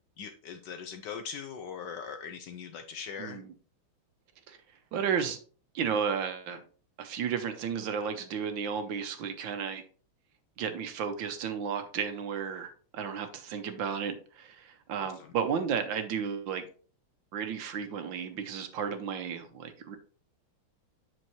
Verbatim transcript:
you uh, that is a go-to or anything you'd like to share? Mm. Well, there's, you know, uh, a few different things that I like to do, and they all basically kind of get me focused and locked in where I don't have to think about it. Um, Awesome. but one that I do like pretty frequently because it's part of my like